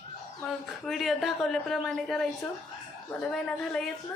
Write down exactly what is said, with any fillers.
मग व्हिडिओ दाखवल्याप्रमाणे करायचं. मला वेणा घाला येत ना.